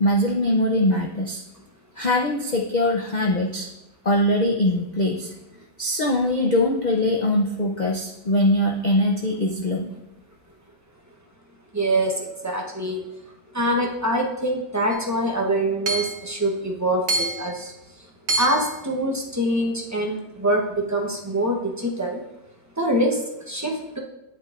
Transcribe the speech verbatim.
Muscle memory matters. Having secured habits already in place so you don't rely on focus when your energy is low. Yes, exactly. And I I think that's why awareness should evolve with us. As tools change and work becomes more digital, the risk shift